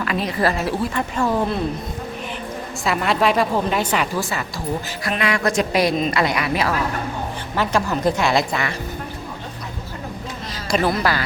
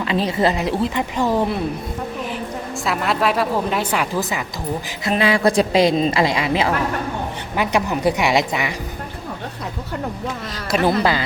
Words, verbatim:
อันนี้คืออะไรอุ้ยพระพรหมสามารถไหว้พระพรหมได้สาธุสาธุข้างหน้าก็จะเป็นอะไรอ่านไม่ออกบ้านกำหอมคือขายอะไรจ๊ะบ้านกำหอมก็ขายพวกขนมหวานขนมหวาน